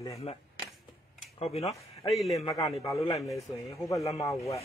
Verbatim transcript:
连麦，靠边喏，哎，连麦干的，把路来没所以，后边拉马我。